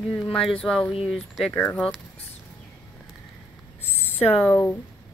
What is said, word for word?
you might as well use bigger hooks. So